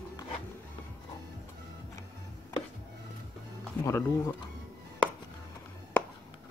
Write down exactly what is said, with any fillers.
Ada dua.